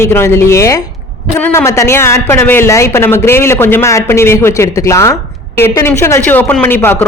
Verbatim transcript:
பண்ணிக்கிறோம். இதுலயே நம்ம தனியாக ஆட் பண்ணவே இல்லை. இப்போ நம்ம கிரேவியில் கொஞ்சமாக ஆட் பண்ணி வேக வச்சு எடுத்துக்கலாம். எட்டு நிமிஷம் கழிச்சு ஓப்பன் பண்ணி பார்க்குறோம்.